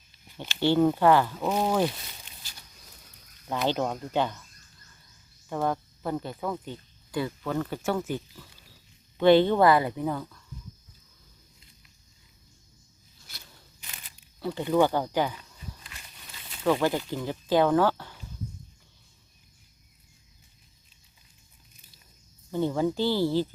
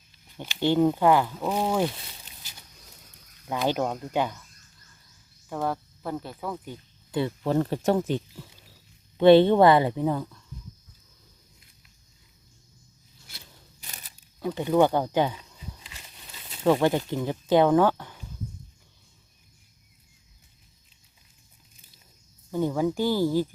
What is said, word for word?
เห็ดดินค่ะโอ้ยหลายดอกดูจ้ะแต่ว่าเพิ่นก็ส่งสิถือฝนก็ส่งสิเปื่อยคือว่าแหละพี่น้องมันไปลวกเอาจ้ะลวกว่าจะกินกับแจ่วเนาะวันนี้วันที่ยี่